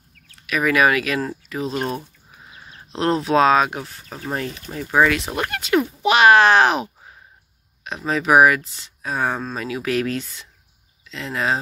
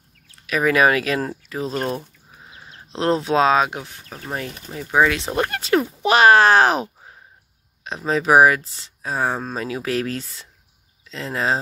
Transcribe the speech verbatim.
every now and again do a little a little vlog of, of my, my birdies. So look at you. Wow! Of my birds, um, my new babies. And, uh,